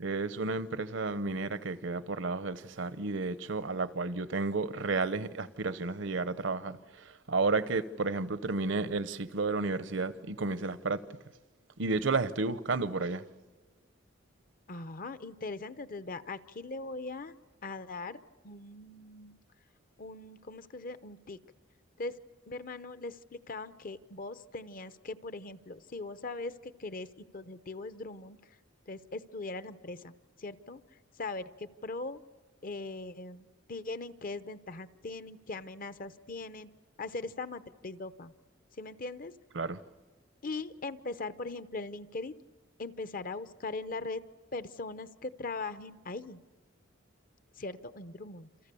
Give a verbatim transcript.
Es una empresa minera que queda por lados del Cesar y de hecho a la cual yo tengo reales aspiraciones de llegar a trabajar. Ahora que, por ejemplo, termine el ciclo de la universidad y comience las prácticas. Y de hecho las estoy buscando por allá. Ah, interesante. Entonces, vea, aquí le voy a, a dar un, un, ¿cómo es que se dice? Un tic. Entonces, mi hermano les explicaban que vos tenías que, por ejemplo, si vos sabes que querés y tu objetivo es Drummond, entonces estudiar a la empresa, ¿cierto? Saber qué pro eh, tienen, qué desventajas tienen, qué amenazas tienen, hacer esta matriz DOFA, ¿sí me entiendes? Claro. Y empezar, por ejemplo, en LinkedIn, empezar a buscar en la red personas que trabajen ahí, ¿cierto? En Drummond.